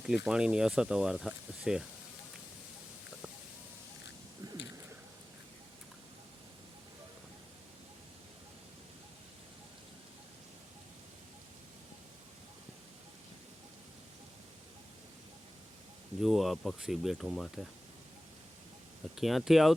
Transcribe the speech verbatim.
એટલી પાણીની અછત અવાર છે. જુઓ આ પક્ષી બેઠું માથે ક્યાંથી આવતું